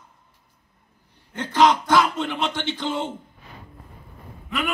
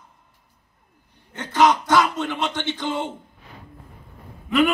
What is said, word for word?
E ka tapu ina mata ni kalau.